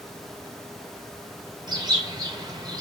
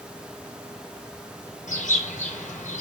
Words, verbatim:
(no speech)